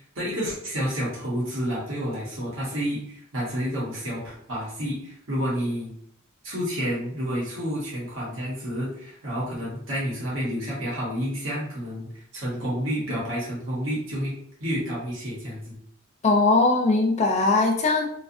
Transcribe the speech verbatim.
的一个小小投资啦。对我来说，它是一拿成一种小把戏。如果你出钱，如果你出全款这样子，然后可能在女生那边留下比较好的印象，可能成功率、表白成功率就会略高一些这样子。哦，明白。这样